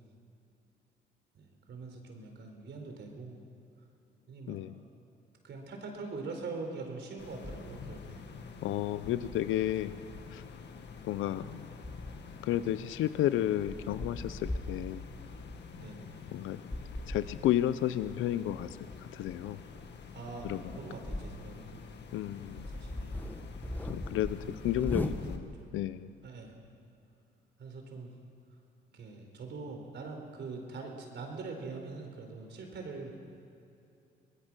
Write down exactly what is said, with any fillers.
네, 그러면서 좀 약간 위안도 되고 막 네. 그냥 탈탈 털고 일어서기가 좀 쉬운 것 같더라고요. 어 그래도 되게 뭔가 그래도 이제 실패를 경험하셨을 때 네네. 뭔가 잘 딛고 일어서시는 편인 것 같, 같으세요. 아 그런 것 같아요. 이제 음 좀 그래도 되게 긍정적이고 네. 예. 그래서 좀 이렇게 저도 나름 그 다른 남들에 비하면은 그래도 실패를